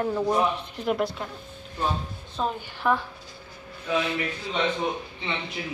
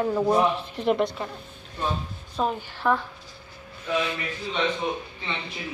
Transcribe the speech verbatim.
in the world. She's the best cat. So, huh? 呃，每次来的时候尽量去接触。